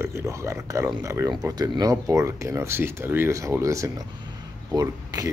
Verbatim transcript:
que los garcaron de arriba un poste, no porque no exista el virus, esas boludeces no, porque